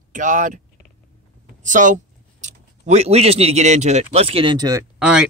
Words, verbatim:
God. So, we, we just need to get into it. Let's get into it. All right.